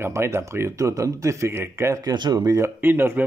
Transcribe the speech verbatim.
campanita, porque YouTube, donde notifique cada vez que os subo un vídeo y nos vemos.